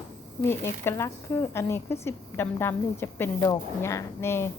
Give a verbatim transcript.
มีเอกลักษณ์คืออันนี้คือสิดำๆนี่จะเป็นดอกหญ้าแน่